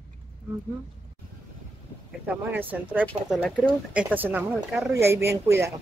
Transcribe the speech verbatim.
Uh-huh. Estamos en el centro de Puerto La Cruz, estacionamos el carro y ahí bien cuidado.